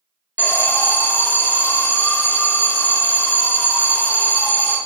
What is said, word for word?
(no speech)